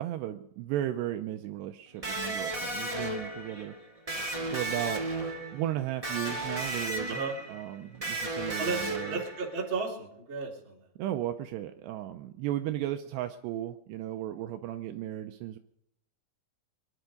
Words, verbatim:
I have a very, very amazing relationship with my girlfriend. We've been together for about one and a half years now, a little over. Uh-huh. Um, this is gonna Oh, be that's our that's good. That's awesome. Congrats on that. Oh, well, I appreciate it. Um, yeah, we've been together since high school. You know, we're we're hoping on getting married as soon as